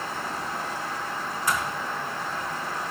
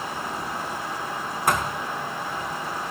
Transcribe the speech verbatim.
(no speech)